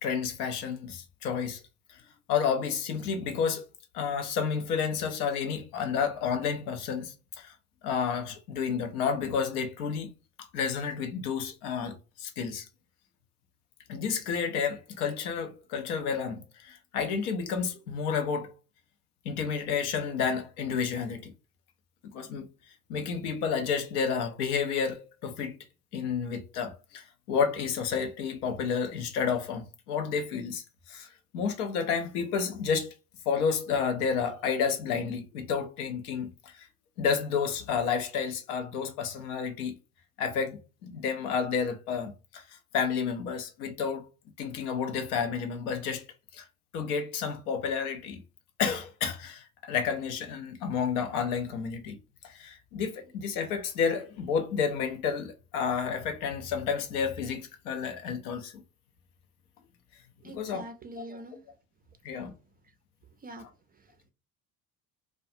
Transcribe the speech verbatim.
trends, fashions, choice, or hobbies simply because uh, some influencers or any other online persons uh, doing that, not because they truly resonate with those uh, skills. This create a culture culture where um, identity becomes more about intimidation than individuality, because m- making people adjust their uh, behavior to fit in with uh, what is society popular instead of um, what they feels. Most of the time people just follows uh, their uh, ideas blindly without thinking, does those uh, lifestyles or those personality affect them or their uh, family members, without thinking about their family members, just to get some popularity recognition among the online community. This, this affects their both their mental uh, effect and sometimes their physical health also, because of Exactly, you know. yeah. Yeah.